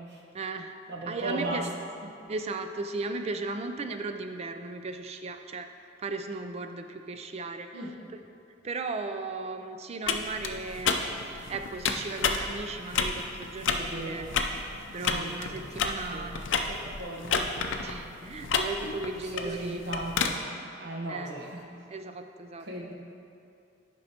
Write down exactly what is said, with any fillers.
Eh, a me piace, esatto, sì, a me piace la montagna però d'inverno, mi piace sciare, cioè fare snowboard più che sciare. Però sì, no, il mare, ecco, se ci vado con amici magari qualche giorno dire, però una settimana tutto quei genitori. Eh, esatto, esatto.